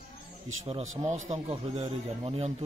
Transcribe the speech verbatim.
ईश्वर समस्त हृदय जन्म नियंतु।